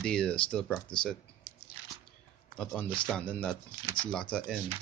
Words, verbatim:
they uh, still practice it, not understanding that it's latter end